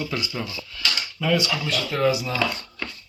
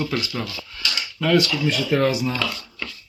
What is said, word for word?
Super sprawa. No ale skupmy się teraz na